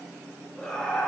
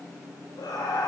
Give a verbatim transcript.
(no speech)